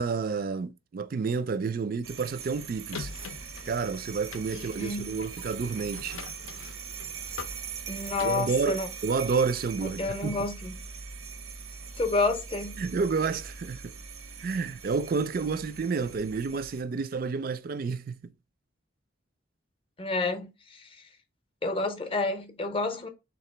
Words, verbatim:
uma pimenta verde no meio que parece até um picles. Cara, você vai comer aquilo ali, o seu olho fica dormente. Nossa, eu adoro, não, eu adoro esse hambúrguer. Eu não gosto. Tu gosta? Eu gosto. É o quanto que eu gosto de pimenta. E mesmo assim a dele estava demais pra mim. É, eu gosto, é, eu gosto